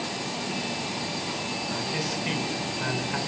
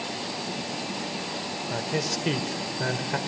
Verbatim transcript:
Majestic and